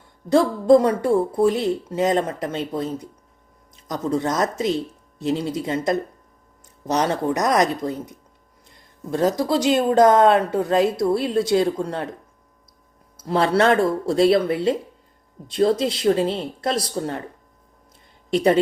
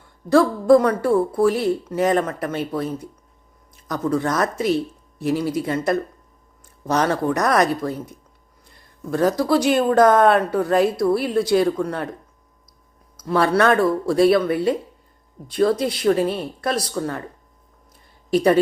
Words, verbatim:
దొబ్బమంటూ కూలి నేలమట్టమైపోయింది. అప్పుడు రాత్రి ఎనిమిది గంటలు. వాన కూడా ఆగిపోయింది. బ్రతుకు జీవుడా అంటూ రైతు ఇల్లు చేరుకున్నాడు. మర్నాడు ఉదయం వెళ్ళి జ్యోతిష్యుడిని కలుసుకున్నాడు. ఇతడి